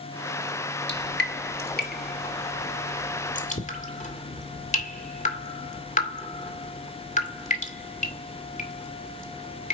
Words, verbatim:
(no speech)